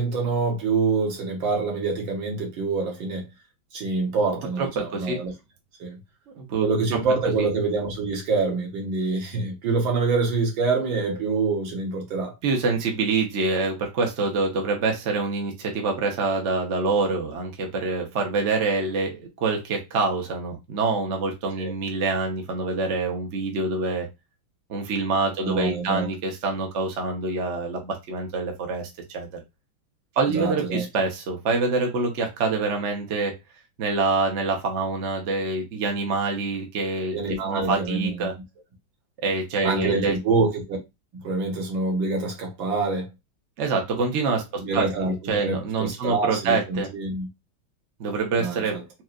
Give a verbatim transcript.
Sentono, più se ne parla mediaticamente, più alla fine ci importano, Purtroppo è diciamo, no, alla così. fine, sì. Quello che ci Purtroppo è importa è quello così. che vediamo sugli schermi, quindi più lo fanno vedere sugli schermi e più ce ne importerà. Più sensibilizzi e per questo do dovrebbe essere un'iniziativa presa da da loro, anche per far vedere le quel che causano, no una volta ogni Sì. mille anni fanno vedere un video dove un filmato dove i No, danni esatto. che stanno causando gli a l'abbattimento delle foreste, eccetera. Falli Esatto, vedere più esatto. spesso, fai vedere quello che accade veramente nella nella fauna, degli animali Gli che che fanno animali fatica, e cioè Anche le le le tribù che poi probabilmente sono obbligate a scappare. Esatto, continuano a Obbligate a spostarsi, cioè no non sono spostarsi di protette. continuo. Dovrebbero No, essere infatti.